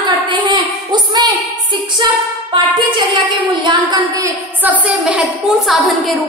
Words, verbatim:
करते हैं उसमें शिक्षक पाठ्यचर्या के मूल्यांकन के सबसे महत्वपूर्ण साधन के रूप